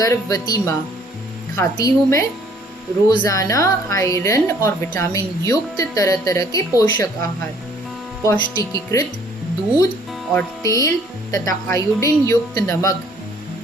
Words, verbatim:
गर्भवती माँ। खाती हूँ मैं रोजाना आयरन और विटामिन युक्त तरह तरह के पोषक आहार, पौष्टिकीकृत दूध और तेल तथा आयोडीन युक्त नमक